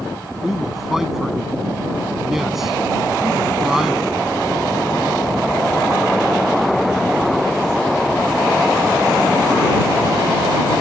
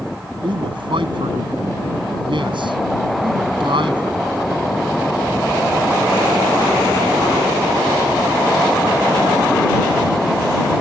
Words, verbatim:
Ooh, fight for everything. Yes. Fire.